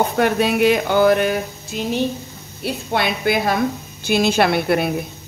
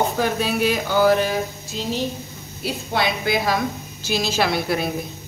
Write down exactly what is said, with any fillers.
Of कर देंगे और चीनी इस पॉइंट पे हम चीनी शामिल करेंगे।